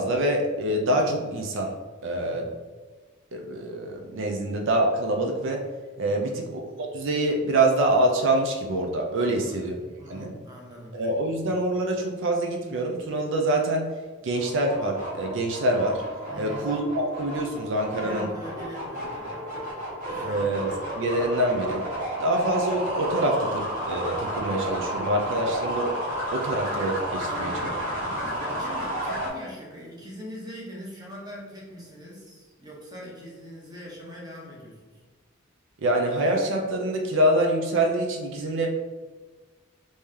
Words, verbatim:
ve, eee, daha çok insan, eee, eee, nezdinde daha kalabalık ve, eee, bir tık okuma düzeyi biraz daha alçalmış gibi orada. Öyle hissediyorum yani. Hımm, anladım. Eee, o yüzden oralara çok fazla gitmiyorum. Tunalı'da zaten gençler var, eee, gençler var. Hı Eee, hı. Cool Park'ı biliyorsunuz Evet, Ankara'nın evet, bilirim. eee, simgelerinden biri. Daha fazla o o tarafta tak eee, takılmaya çalışıyorum. Arkadaşlarımla o tarafta vakit geçirmeye çalışıyorum. Peki, aynı yaşta ikizinizdeydiniz. Şu anda tek misiniz? Yoksa ikizinizle yaşamaya devam mı ediyorsunuz? Yani hayat şartlarında kiralar yükseldiği için ikizimle